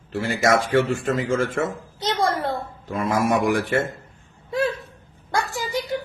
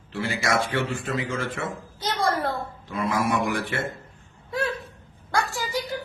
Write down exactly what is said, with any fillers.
তুমি নাকি আজকেও দুষ্টুমি করেছো? কে বললো? তোমার মাম্মা বলেছে।